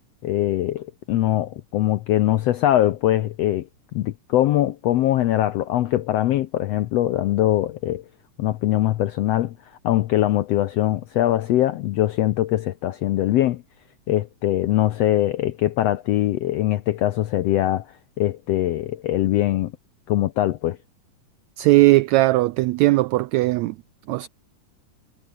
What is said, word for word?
eh, no, como que no se sabe, pues, eh, de cómo, cómo generarlo. Aunque para mí, por ejemplo, dando eh, una opinión más personal, aunque la motivación sea vacía, yo siento que se está haciendo el bien. Este, no sé eh, qué para ti en este caso sería este, el bien como tal, pues. Sí, claro, te entiendo porque